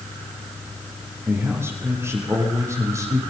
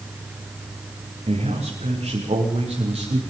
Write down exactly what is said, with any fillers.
A house pet should always have a sleeping